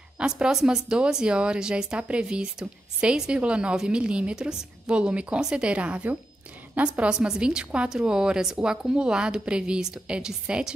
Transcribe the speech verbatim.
Nas próximas doze horas já está previsto seis vírgula nove milímetros, volume considerável. Nas próximas vinte e quatro horas, o acumulado previsto é de sete